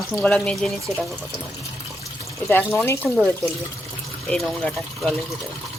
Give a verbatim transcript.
বাসনগুলা মেজে নিচ্ছে, দেখো কত নোংরা। এটা এখন অনেকক্ষণ ধরে চলবে এই নোংরাটা জলের ভিতরে।